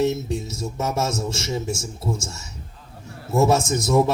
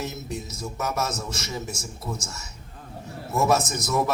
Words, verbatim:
imbili zokubabaza ushembe simkhonzayo ngoba sizoba